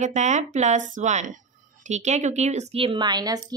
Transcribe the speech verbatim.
कहते हैं plus one, ठीक है, क्योंकि इसकी माइनस की